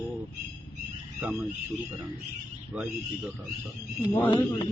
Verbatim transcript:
ਉਹ ਕੰਮ ਸ਼ੁਰੂ ਕਰਾਂਗੇ। ਵਾਹਿਗੁਰੂ ਜੀ ਕਾ ਖਾਲਸਾ।